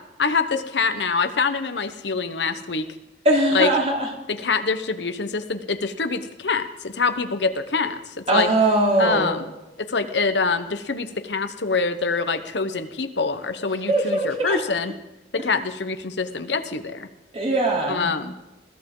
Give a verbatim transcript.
I have this cat now. I found him in my ceiling last week. Like, the cat distribution system, it distributes the cats. It's how people get their cats. It's like, oh. um, it's like it um, distributes the cats to where their like chosen people are. So when you choose your person, the cat distribution system gets you there. Yeah. Um,